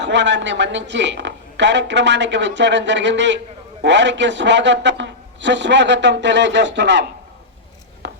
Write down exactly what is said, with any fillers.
ఆహ్వానాన్ని మన్నించి కార్యక్రమానికి వచ్చేయడం జరిగింది. వారికి స్వాగతం సుస్వాగతం తెలియజేస్తున్నాం.